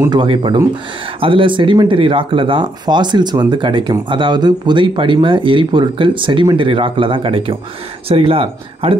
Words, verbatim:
மூன்று வகைப்படும். அதில் செடிமெண்டரி ராக்கில் தான் ஃபாசில்ஸ் வந்து கிடைக்கும். அதாவது புதை படிம எரிபொருட்கள் செடிமெண்டரி ராக்கில் தான் கிடைக்கும். சரிங்களா? அடுத்து